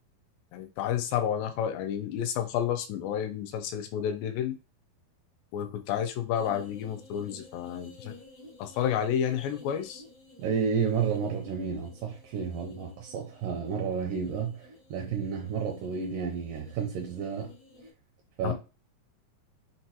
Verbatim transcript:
يعني كنت عايز اتابعه، وانا خلاص يعني لسه مخلص من قريب مسلسل اسمه ديد ديفل، وكنت عايز اشوف بقى بعد جيم اوف ثرونز، فانت شايف اتفرج عليه يعني حلو كويس. اي مرة مرة جميل، انصحك فيه والله، قصتها مرة رهيبة، لكنه مرة طويل يعني خمسة اجزاء. ف